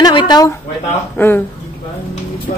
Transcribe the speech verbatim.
Wait tao. Wait tao. Ừ.